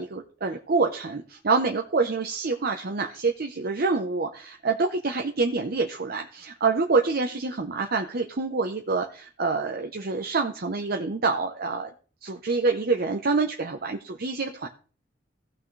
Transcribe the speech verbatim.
一个呃过程，然后每个过程又细化成哪些具体的任务，呃，都可以给他一点点列出来。呃，如果这件事情很麻烦，可以通过一个呃，就是上层的一个领导，呃，组织一个一个人专门去给他完，组织一些个团